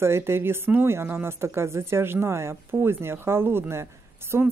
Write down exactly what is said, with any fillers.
этой весной, она у нас такая затяжная, поздняя, холодная. Солнце